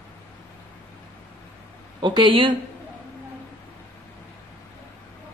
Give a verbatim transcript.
Ok chứ?